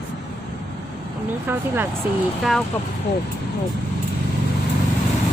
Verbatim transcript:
อันนี้เข้าที่หลักสี่เก้ากับหกหก